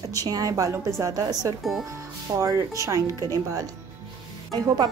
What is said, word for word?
अच्छे आए, बालों पे ज़्यादा असर हो और शाइन करें बाल। I hope